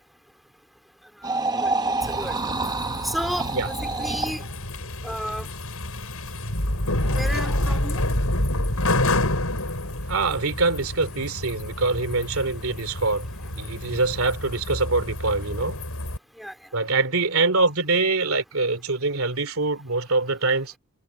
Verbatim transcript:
Good. It's a good. So Yeah. basically, uh, where I'm from? Ah, we can't discuss these things because he mentioned in the Discord. We we just have to discuss about the point, you know. Yeah, yeah. Like at the end of the day, like uh, choosing healthy food most of the times.